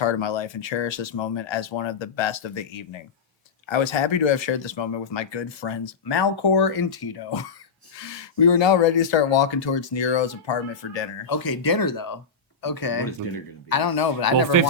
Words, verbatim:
part of my life and cherish this moment as one of the best of the evening. I was happy to have shared this moment with my good friends Malcor and Tito. We were now ready to start walking towards Nero's apartment for dinner. Okay, dinner though. Okay. What is dinner going to be? I don't know, but I well, never wanted